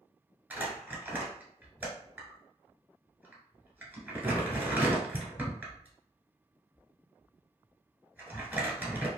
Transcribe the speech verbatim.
(no speech)